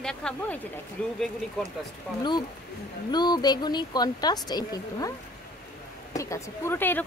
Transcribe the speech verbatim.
দেখাবো এই যে দেখেন ব্লু বেগুনি কন্ট্রাস্ট ব্লু ব্লু বেগুনি কন্ট্রাস্ট এই কিন্তু হ্যাঁ ঠিক আছে পুরোটা এরকম